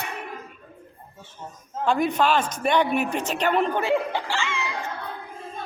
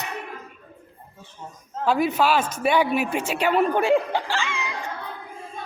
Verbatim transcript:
আবির first দেখ নেপেছে কেমন করে।